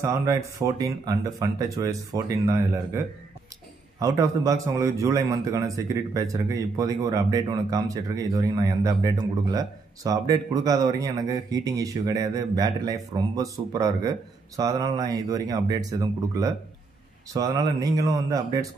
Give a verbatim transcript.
Android fourteen and FunTouch O S fourteen தான் இதல இருக்கு. Out of the box உங்களுக்கு ஜூலை மந்த்கான செக்யூரிட்டி பேட்ச் இருக்கு. இப்போதைக்கு ஒரு அப்டேட் ஒன்னு காமிச்சிட்டு இருக்கு. இதுவரைக்கும் நான் எந்த அப்டேட்டும் கொடுக்கல. சோ அப்டேட் கொடுக்காத வரைக்கும் எனக்கு ஹீட்டிங் இஷ்யூ கிடையாது. பேட்டரி லைஃப் ரொம்ப சூப்பரா இருக்கு. சோ அதனால நான் இதுவரைக்கும் அப்டேட்ஸ் எதுவும் கொடுக்கல. சோ அதனால நீங்களும் வந்து அப்டேட்ஸ்